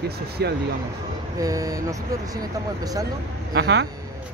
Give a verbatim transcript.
¿Qué social, digamos? Eh, nosotros recién estamos empezando. Ajá. Eh,